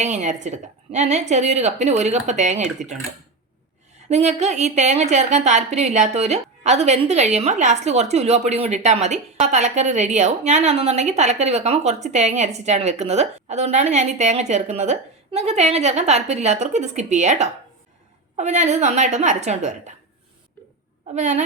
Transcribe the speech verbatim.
തേങ്ങ ഇനി അരച്ചെടുക്കാം. ഞാൻ ചെറിയൊരു കപ്പിന് ഒരു കപ്പ് തേങ്ങ എടുത്തിട്ടുണ്ട്. നിങ്ങൾക്ക് ഈ തേങ്ങ ചേർക്കാൻ താല്പര്യമില്ലാത്തവർ അത് വെന്ത് കഴിയുമ്പോൾ ലാസ്റ്റിൽ കുറച്ച് ഉലുവാപ്പൊടിയും കൂടി ഇട്ടാൽ മതി. ആ തലക്കറി റെഡിയാവും. ഞാനാണെന്നുണ്ടെങ്കിൽ തലക്കറി വെക്കുമ്പോൾ കുറച്ച് തേങ്ങ അരച്ചിട്ടാണ് വെക്കുന്നത്. അതുകൊണ്ടാണ് ഞാൻ ഈ തേങ്ങ ചേർക്കുന്നത്. നിങ്ങൾക്ക് തേങ്ങ ചേർക്കാൻ താല്പര്യമില്ലാത്തവർക്ക് ഇത് സ്കിപ്പ് ചെയ്യാം കേട്ടോ. അപ്പോൾ ഞാനിത് നന്നായിട്ടൊന്ന് അരച്ചുകൊണ്ട് വരട്ടെ. അപ്പോൾ ഞാൻ